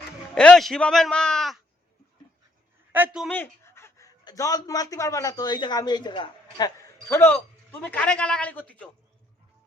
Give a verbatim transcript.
এ শিবামের মা, এ তুমি জল মারতে পারবা না তো, এই জায়গা আমি এই জায়গা। শোনো, তুমি কারে গালাগালি করতেছো?